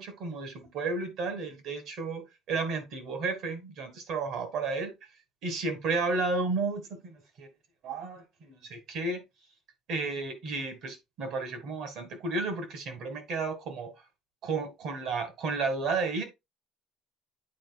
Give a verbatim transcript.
mucho como de su pueblo y tal. Él, de hecho, era mi antiguo jefe. Yo antes trabajaba para él y siempre he hablado mucho que nos quiere llevar, que no sé qué. Eh, y pues me pareció como bastante curioso porque siempre me he quedado como con, con la, con la duda de ir,